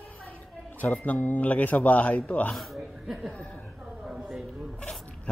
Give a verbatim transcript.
Sarap ng lagay sa bahay ito ah.